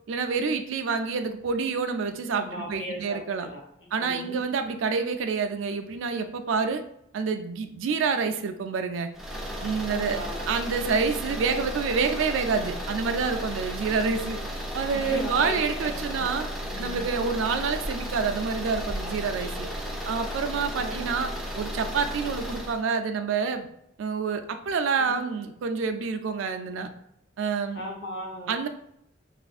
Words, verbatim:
இல்லன்னா வெறும் இட்லி வாங்கி அதுக்கு பொடியோ நம்ம வச்சு சாப்பிட்டுட்டு அப்படியே போய்க்கிட்டே இருக்கலாம். சாப்பிட்டுக்கலாம். ஆனா இங்க ம். வந்து அப்படி கிடையவே கிடையாதுங்க. எப்படின்னா எப்ப பாரு அந்த கி ஜீரா ரைஸ் இருக்கும் பாருங்க. ம் அத ஆ. அந்த ரைஸ் வேக வைக்கவே வேகவே வேகாது. அந்த மாரி தான் இருக்கும் அந்த ஜீரா ரைஸு. அது வாயில எடுத்து வச்சோன்னா, நம்மளுக்கு ஒரு நாலு நாளைக்கு செமிக்காது. அந்த மாரி தான் இருக்கும் அந்த ஜீரா ரைஸு. அப்புறமா பார்த்தீங்கன்னா, ஒரு சப்பாத்தின்னு ஒண்ணு குடுப்பாங்க. அது நம்ப அ ஒ அப்பளம்லாம் கொஞ்சம் எப்படி இருக்குங்க அதுனா, அ ஆமா. அந்த